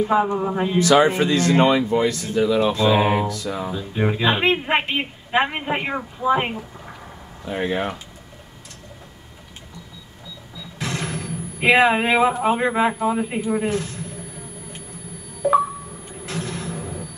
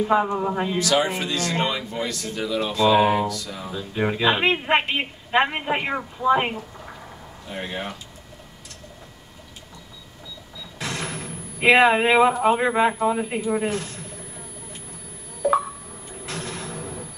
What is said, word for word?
Sorry for these annoying voices, they're little things, so... Then do it again. That means that you, that means that you're playing. There you go. Yeah, you know what? I'll be back on to see who it is.